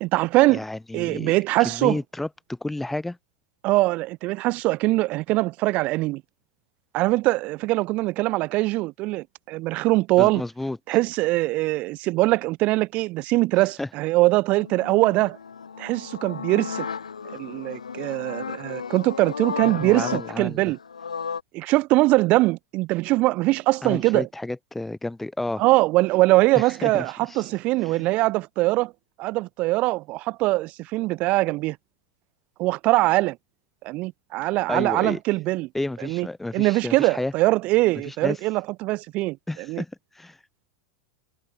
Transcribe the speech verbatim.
انت عارفان إيه، يعني بقيت حاسه. كمية ربط كل حاجة. اه لا، انت بقيت حاسه اكنه انا كده بتفرج على انمي. عارف انت، فاكر لو كنا بنتكلم على كايجو وتقول لي مناخيرهم بز- طوال، مظبوط. تحس آه، آه، سي- بقول لك، قمت انا قايل لك ايه ده، سيمة رسم يعني، هو ده طريقه، هو ده تحسه كان بيرسم. ال- آه، آه، كنت تارانتينو كان لا هو بيرسم عمل في كيل عمل بيل. شفت منظر الدم، انت بتشوف ما- مفيش اصلا عمل شوية كده. حاجات جامدة اه. اه، ولا ولا وهي ماسكه حاطه مفيش. السيفين، ولا هي قاعده في الطياره، قاعده في الطياره وحاطه السيفين بتاعها جنبيها. هو اخترع عالم، فاهمني، على على ايوه عالم ايه. كيل بيل. ايه مفيش فاهمني ان مفيش مفيش مفيش كده حياة. طياره، ايه مفيش طياره، ايه اللي ناس. هتحط فيها سفين، فاهمني.